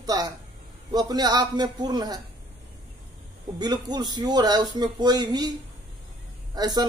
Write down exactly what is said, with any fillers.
है वो अपने आप में पूर्ण है, वो बिल्कुल श्योर है, उसमें कोई भी ऐसा